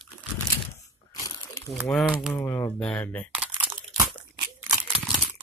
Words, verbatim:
Well, well, well, baby.